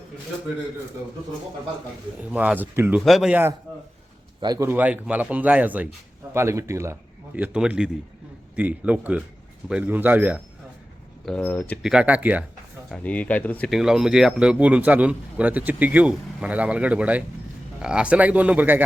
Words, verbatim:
माझं पिल्लू हय भैया काय करू ऐक मला पण जायचं आहे पालक मिटिंगला येतो म्हटली ती ती लवकर बैल घेऊन जाऊया चिठ्ठी का टाक्या आणि काहीतरी सिटिंग लावून म्हणजे आपलं बोलून चालून कोणाची चिठ्ठी घेऊ म्हणायला आम्हाला गडबड आहे असं नाही दोन नंबर काय